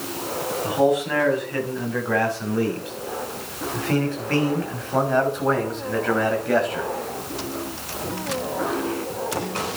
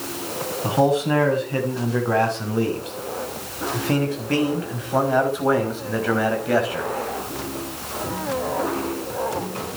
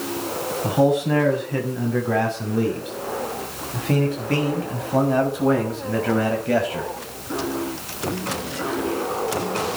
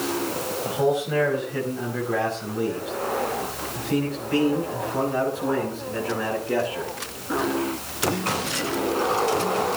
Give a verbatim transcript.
The whole snare is hidden under grass and leaves. The phoenix beamed and flung out its wings in a dramatic gesture.